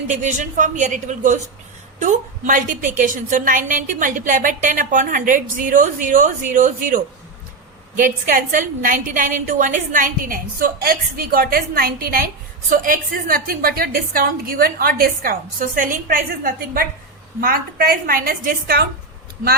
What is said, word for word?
division form, here it will go to multiplication. So nine ninety multiplied by ten upon one hundred, zero, zero, zero, zero. Gets cancelled. ninety-nine into one is ninety-nine. So X we got as ninety-nine. So X is nothing but your discount given or discount. So selling price is nothing but marked price minus discount.